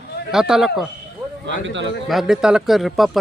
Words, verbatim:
ಯಾವ ತಾಲೂಕು? ಮಾಗಡಿ ತಾಲೂಕು. ಮಾಗಡಿ ತಾಲೂಕು ರಿಪಾಪುರ.